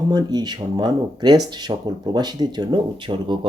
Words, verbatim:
এই সম্মান ও ক্রেস্ট সকল প্রবাসীদের জন্য উৎসর্গ